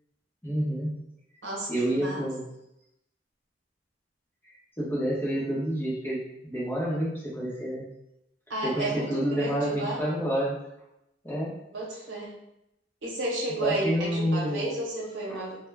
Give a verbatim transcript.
Uhum. Nossa, que Eu ia massa. por. Se eu pudesse, eu ia todos os dias, porque demora muito pra você conhecer, né? Pra você Ah, é conhecer muito tudo demora grande vinte e lá? quatro horas. É, Boto fé. E você chegou só aí se mais de uma vez não. ou você foi uma